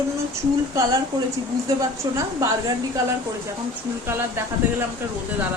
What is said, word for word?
চুল কালার করেছি, বুঝতে পারছো না, বার্গান্ডি কালার করেছি। এখন চুল কালার দেখাতে গেলে আমাকে রোদে দাঁড়াতে